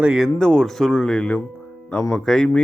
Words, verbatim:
எந்த ஒரு சூழ்நிலையிலும் நம்ம கை மீ